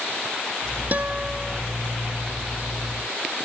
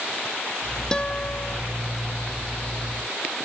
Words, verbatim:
(no speech)